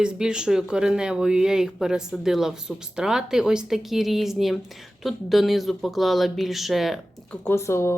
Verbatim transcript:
З більшою кореневою я їх пересадила в субстрати, ось такі різні. Тут донизу поклала більше кокосового